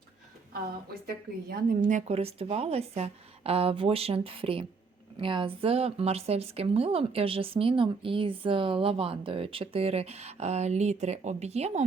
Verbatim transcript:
Ось такий, я ним не користувалася, Wash and Free. З марсельським милом, і жасміном і з лавандою. чотири літри об'ємом.